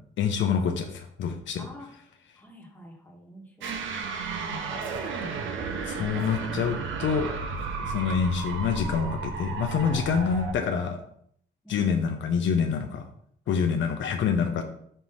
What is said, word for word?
炎症が残っちゃうんですよ。どうしても。はいはいはい、炎症。そうなっちゃうと、その炎症が時間をかけて、まあその時間がだからじゅうねんなのかにじゅうねんなのかごじゅうねんなのかひゃくねんなのか